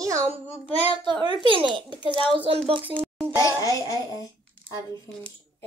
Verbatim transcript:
I'm about to open it because I was unboxing the... Hey, hey, hey, hey. Have you finished?